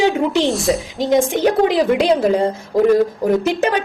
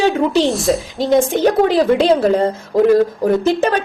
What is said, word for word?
routines நீங்க செய்யக்கூடிய விடயங்களை ஒரு ஒரு திட்டவட்ட